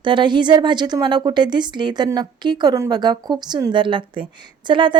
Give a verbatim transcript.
तर ही जर भाजी तुम्हाला कुठे दिसली तर नक्की करून बघा, खूप सुंदर लागते. चला आता